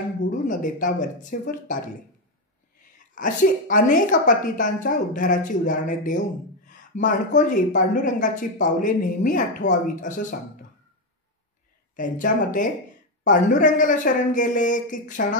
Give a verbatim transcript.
बुडू न देता वरचेवर तारले. अशी अनेक पतितांच्या उद्धाराची उदाहरणे देऊन माणकोजी पांडुरंगाची पावले नेहमी आठवावीत असं सांगतो. त्यांच्या मते पांडुरंगाला शरण गेले की क्षणा